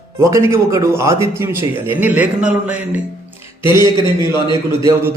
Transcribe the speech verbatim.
ఒకనికి ఒకడు ఆతిథ్యం చేయాలి. ఎన్ని లేఖనాలు ఉన్నాయండి. తెలియకనే మీలో అనేకులు దేవదూత